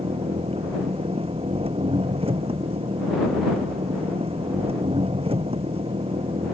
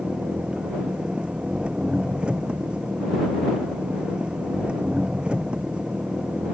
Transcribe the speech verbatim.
(no speech)